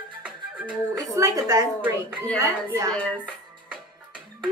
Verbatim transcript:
Ooh, it's Ooh. like a dance break. Yes, yeah? yes.